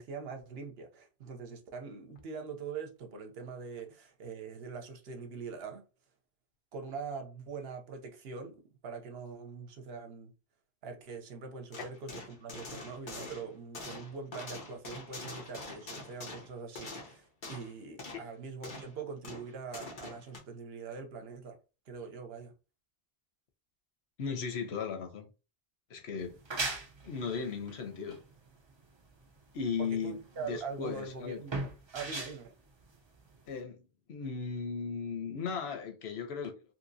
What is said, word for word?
más limpia. Entonces están tirando todo esto por el tema de, eh, de la sostenibilidad con una buena protección para que no sufran. A ver, que siempre pueden suceder cosas como las de Chernobyl, ¿no? Pero con un buen plan de actuación puedes evitar que sucedan cosas así y al mismo tiempo contribuir a, a la sostenibilidad del planeta, creo yo, vaya. No, sí, sí, toda la razón. Es que no tiene ningún sentido. Y después... Que, ah, dime, dime. Eh, mmm, nada, que yo creo